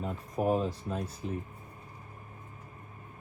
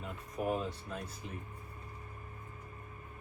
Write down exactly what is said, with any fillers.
not fall as nicely.